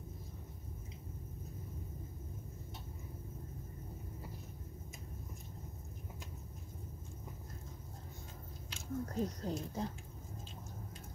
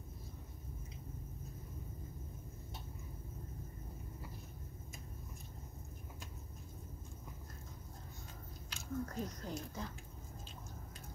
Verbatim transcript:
黑黑的。